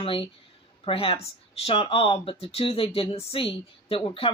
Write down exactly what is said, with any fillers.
perhaps shot all but the two they didn't see that were covered